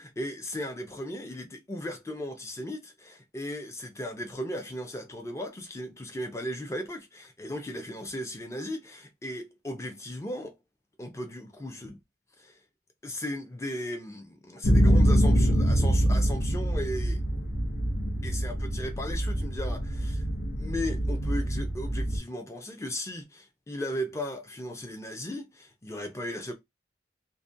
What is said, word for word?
Et c'est un des premiers, il était ouvertement antisémite, et c'était un des premiers à financer à tour de bras tout ce qui, tout ce qui n'aimait pas les juifs à l'époque. Et donc il a financé aussi les nazis. Et objectivement, on peut du coup se... C'est des, c'est des grandes assumptions, assumptions et, et c'est un peu tiré par les cheveux, tu me diras. Mais on peut objectivement penser que si il n'avait pas financé les nazis, il n'y aurait pas eu la